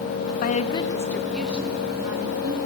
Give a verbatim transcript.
by a good distribution